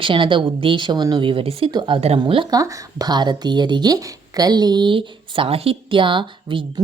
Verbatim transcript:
ಶಿಕ್ಷಣದ ಉದ್ದೇಶವನ್ನು ವಿವರಿಸಿದ್ದು ಅದರ ಮೂಲಕ ಭಾರತೀಯರಿಗೆ ಕಲೆ, ಸಾಹಿತ್ಯ, ವಿಜ್ಞಾನ